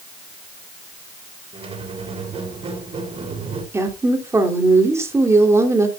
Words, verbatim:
Captain McFarland released the wheel long enough